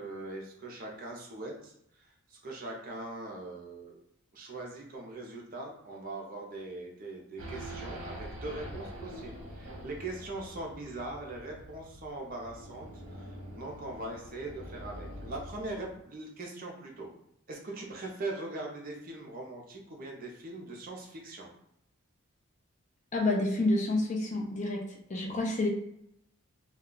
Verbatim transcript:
Euh, et ce que chacun souhaite, ce que chacun euh, choisit comme résultat. On va avoir des, des, des questions avec deux réponses possibles. Les questions sont bizarres, les réponses sont embarrassantes, donc on va essayer de faire avec. La première question plutôt, est-ce que tu préfères regarder des films romantiques ou bien des films de science-fiction? Ah bah des films de science-fiction, direct. Je crois que c'est